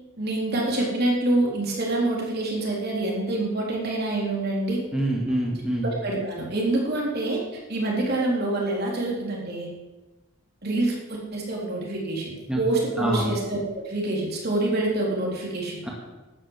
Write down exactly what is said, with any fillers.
నేనిందాక చెప్పినట్లు Instagram notifications అయితే అది ఎంత ఇంపార్టెంట్ అయినా అయ్యుండండి. హ్మ్. హ్మ్. హ్మ్. చెక్ పెడతాను. ఎందుకు అంటే ఈ మధ్య కాలంలో వాళ్ళెలా జరుగుతుందంటే రీల్స్ వచ్చేస్తే ఒక నోటిఫికేషన్, ఆ! పోస్ట్ పోస్ట్ అవును. చేస్తే ఒక నోటిఫికేషన్, స్టోరీ పెడితే ఒక నోటిఫికేషన్. ఆ!